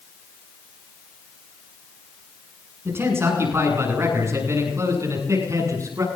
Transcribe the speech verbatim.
The tents occupied by the wreckers had been enclosed in a thick hedge of scrub.